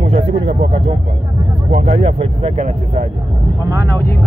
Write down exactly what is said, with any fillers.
Mwisho wa siku nikapewa Katompa kuangalia fight zake anachezaje. Kwa maana ujinga